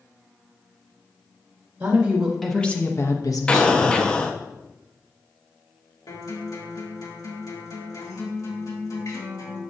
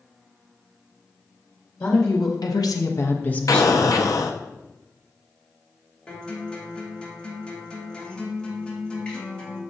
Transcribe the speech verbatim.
None of you will ever see a bad business through.